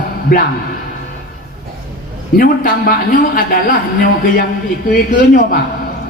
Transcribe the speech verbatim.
blank. Nyo tambaknya adalah nyo ke yang iku-ikunya Pak.